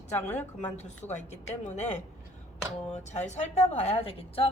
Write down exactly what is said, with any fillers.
직장을 그만둘 수가 있기 때문에 어, 잘 살펴봐야 되겠죠.